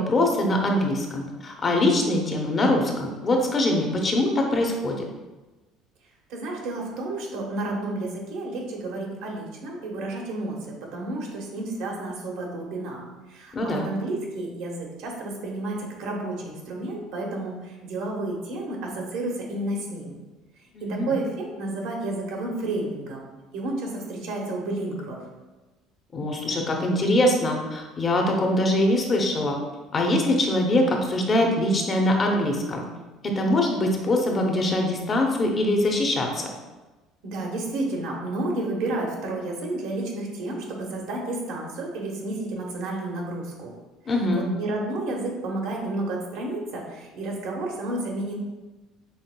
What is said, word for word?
вопросы на английском, а личные темы на русском. Вот скажи мне, почему так происходит? Ты знаешь, дело в том, что на родном языке легче говорить о личном и выражать эмоции, потому что с ним связана особая глубина. Ну А вот да. английский язык часто воспринимается как рабочий инструмент, поэтому деловые темы ассоциируются именно с ним. И такой Мгм. эффект называют языковым фреймингом, и он часто встречается у билингвов. О, слушай, как интересно. Я о таком даже и не слышала. А если человек обсуждает личное на английском, это может быть способом держать дистанцию или защищаться? Да, действительно, многие выбирают второй язык для личных тем, чтобы создать дистанцию или снизить эмоциональную нагрузку. Вот Мгм. неродной язык помогает немного отстраниться, и разговор становится менее